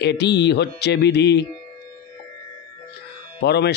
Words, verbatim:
এটি হচ্ছে বিধি। পরমেশ্বর